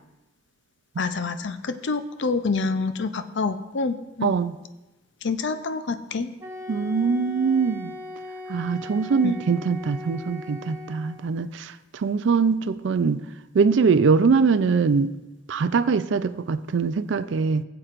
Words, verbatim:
맞아, 맞아. 그쪽도 그냥 좀 가까웠고, 어, 괜찮았던 것 같아. 음, 아, 정선 응. 괜찮다. 정선 괜찮다. 나는 정선 쪽은 왠지 왜 여름 하면은 바다가 있어야 될 것 같은 생각에